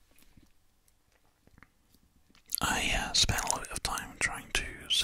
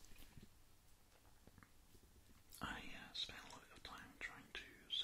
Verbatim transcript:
I uh, spent a lot of time trying to